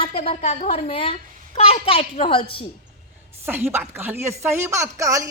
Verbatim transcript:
आते बड़का घर में काहे काट रहल छी। सही बात कहलिए, सही बात कहलिए।